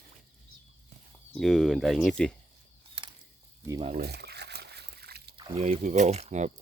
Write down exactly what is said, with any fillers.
เอออะไรอย่างงี้สิดีมากเลยเหนื่อยคือเขาครับ